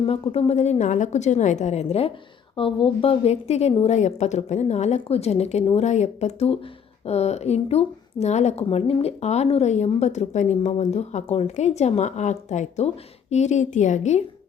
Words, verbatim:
ನಿಮ್ಮ ಕುಟುಂಬದಲ್ಲಿ ನಾಲ್ಕು ಜನ ಇದ್ದಾರೆ ಅಂದರೆ ಒಬ್ಬ ವ್ಯಕ್ತಿಗೆ ನೂರ ಎಪ್ಪತ್ತು ರೂಪಾಯಿನ ನಾಲ್ಕು ಜನಕ್ಕೆ ನೂರ ಎಪ್ಪತ್ತು ಇಂಟು ನಾಲ್ಕು ಮಾಡಿ ನಿಮಗೆ ಆರುನೂರ ಎಂಬತ್ತು ರೂಪಾಯಿ ನಿಮ್ಮ ಒಂದು ಅಕೌಂಟ್ಗೆ ಜಮಾ ಆಗ್ತಾಯಿತ್ತು. ಈ ರೀತಿಯಾಗಿ